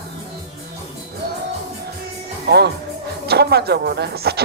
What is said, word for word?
어, 처음 만져보네.